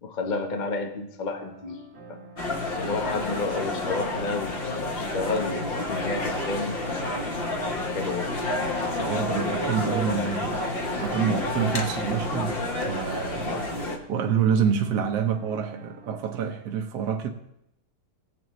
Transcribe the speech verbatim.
وخلاها مكان علاء الدين صلاح الدين. وقعد بقى واشتغلنا واشتغلنا وقال له لازم نشوف العلامة، فهو راح فترة يلف وراه كده